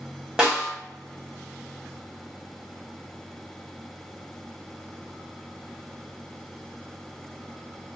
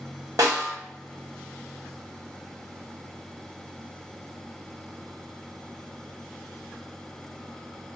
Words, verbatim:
(no speech)